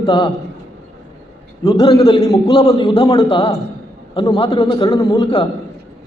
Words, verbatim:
ಯುದ್ಧರಂಗದಲ್ಲಿ ನಿಮ್ಮ ಕುಲ ಬಂದು ಯುದ್ಧ ಮಾಡುತ್ತಾ ಅನ್ನೋ ಮಾತುಗಳನ್ನು ಕರ್ಣನ ಮೂಲಕ